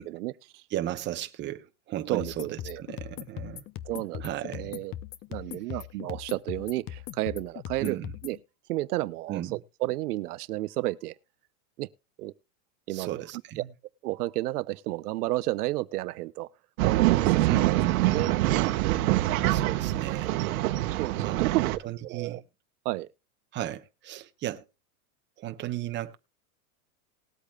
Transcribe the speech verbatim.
けどね。いや、まさしく、本当そうにそうですよですよね。ね。そうなんですよはい。ね。なんで、まあ、ま、おっしゃったように、変えるなら変える。うん。で、決めたらもう、そうん。それにみんな足並み揃えて、ね、え、今まそうでかいや、ですね。もう関係なかった人も頑張ろうじゃないのってやらへんと、あの、進まないんで。そうですね。そうですね。特にほんとにこうはい。はい。いや、ほんとになん